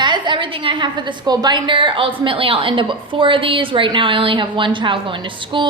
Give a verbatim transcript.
That is everything I have for the school binder. Ultimately, I'll end up with four of these. Right now, I only have one child going to school.